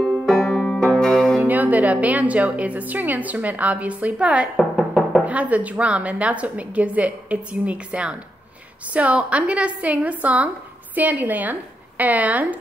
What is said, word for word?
You know that a banjo is a string instrument, obviously, but it has a drum, and that's what gives it its unique sound. So I'm gonna sing the song Sandyland, and